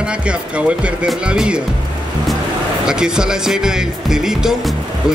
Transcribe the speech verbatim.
Que acabó de perder la vida. Aquí está la escena del delito.